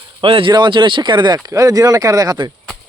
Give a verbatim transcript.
ওই জিরা মান চলে এসে ক্যারে দেখ, ওই জিরা না ক্যারে দেখাতে